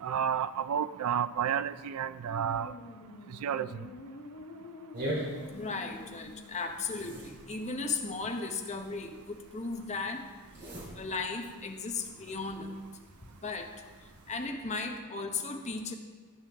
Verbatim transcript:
uh, about uh, biology and uh, physiology. Right, right, absolutely. Even a small discovery could prove that a life exists beyond Earth. But, and it might also teach